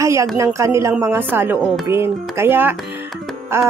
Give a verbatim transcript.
hayag ng kanilang mga saloobin. Kaya, uh,